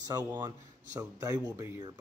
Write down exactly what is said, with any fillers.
so on. So they will be here.